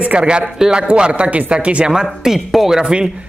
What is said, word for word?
descargar la cuarta que está aquí, se llama Typography.